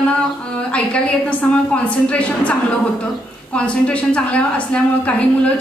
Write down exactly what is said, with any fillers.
ऐकायला येत नसल्यामुळे कॉन्सन्ट्रेशन चांगलं होतं. कॉन्सन्ट्रेशन चांगलं असल्यामुळे काही मुलं